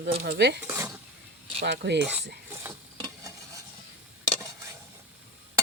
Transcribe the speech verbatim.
সুন্দরভাবে পাক হয়ে এসেছে।